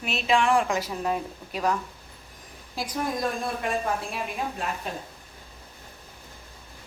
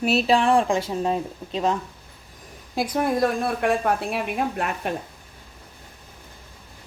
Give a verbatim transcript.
நீட்டான ஒரு கலெக்ஷன் தான் இது. ஓகேவா? நெக்ஸ்ட் ஒன் இதில் இன்னொரு கலர் பார்த்தீங்க அப்படின்னா பிளாக் கலர்.